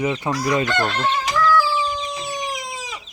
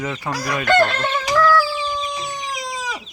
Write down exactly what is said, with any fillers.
Tam bir aylık oldu.